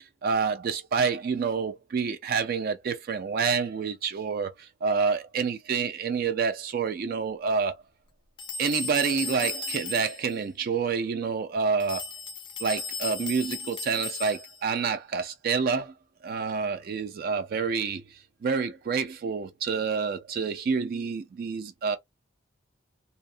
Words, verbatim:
uh, despite you know be having a different language or uh, anything, any of that sort. You know, uh, anybody like ca- that can enjoy. You know. Uh, like uh, musical talents like Ana Castella uh, is uh, very very grateful to to hear the these uh,